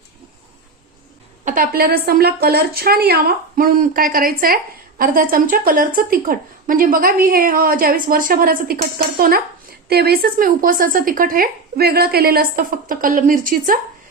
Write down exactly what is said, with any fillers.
आता आपल्या रस्समला कलर छान यावा म्हणून काय करायचं आहे, अर्धा चमचा कलरचं तिखट. म्हणजे बघा मी हे ज्यावेळेस वर्षभराचं तिखट करतो ना त्यावेळेसच मी उपवासाचं तिखट हे वेगळं केलेलं असतं फक्त कलर मिरचीचं.